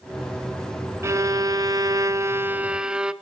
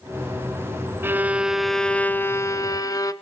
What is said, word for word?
(no speech)